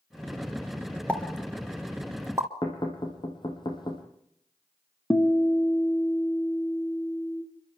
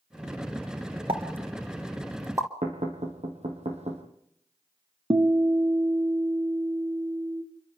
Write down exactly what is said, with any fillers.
(no speech)